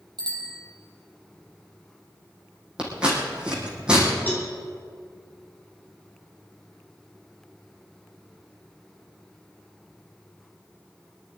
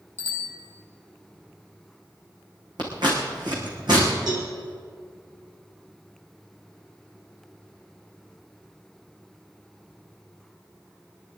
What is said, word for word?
(no speech)